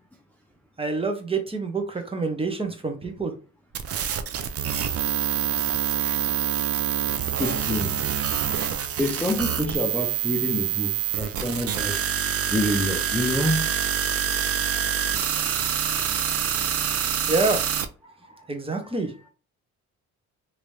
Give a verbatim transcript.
I love getting book recommendations from people. Me too. There's something special about reading a book that someone else really loves, you know? Yeah, exactly.